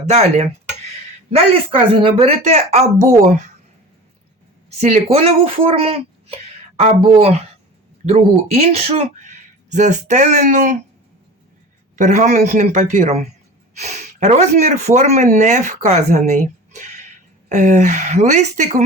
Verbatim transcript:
Далі. Далі сказано, берете або силіконову форму, або другу іншу, застелену пергаментним папіром. Розмір форми не вказаний. Листик